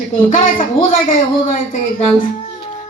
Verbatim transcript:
करायचा हो जाय काय हो जाय ते डान्स